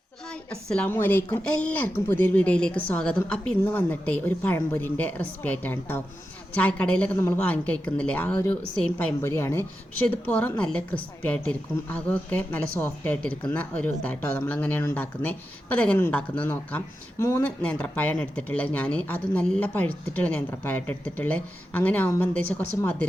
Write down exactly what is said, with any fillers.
Hi അസ്സലാമു അലൈക്കും. എല്ലാവർക്കും പുതിയൊരു വീഡിയോയിലേക്ക് സ്വാഗതം. അപ്പോൾ ഇന്ന് വന്നിട്ടേ ഒരു പഴംപൊരിൻ്റെ റെസിപ്പി ആയിട്ടാണ് കേട്ടോ. ചായക്കടയിലൊക്കെ നമ്മൾ വാങ്ങി കഴിക്കുന്നില്ലേ, ആ ഒരു സെയിം പഴംപൊരിയാണ്. പക്ഷേ ഇത് പുറം നല്ല ക്രിസ്പി ആയിട്ടിരിക്കും, അകമൊക്കെ നല്ല സോഫ്റ്റ് ആയിട്ടിരിക്കുന്ന ഒരു ഇതാട്ടോ. നമ്മളെങ്ങനെയാണ് ഉണ്ടാക്കുന്നത്, അപ്പോൾ അതെങ്ങനെ ഉണ്ടാക്കുന്നത് നോക്കാം. മൂന്ന് നേന്ത്രപ്പഴമാണ് എടുത്തിട്ടുള്ളത് ഞാൻ. അത് നല്ല പഴുത്തിട്ടുള്ള നേന്ത്രപ്പഴമായിട്ട് എടുത്തിട്ടുള്ളത്. അങ്ങനെ ആകുമ്പോൾ എന്താ വെച്ചാൽ കുറച്ച് മധുരം